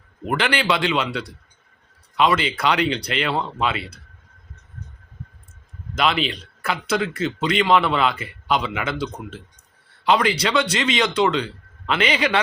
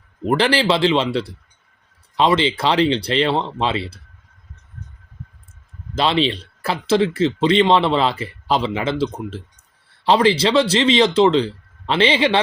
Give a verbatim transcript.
உடனே பதில் வந்தது. அவருடைய காரியங்கள் ஜெயமாக மாறியது. தானியேல் கர்த்தருக்கு பிரியமானவனாக அவர் நடந்து கொண்டு அவருடைய ஜெப ஜீவியத்தோடு அநேக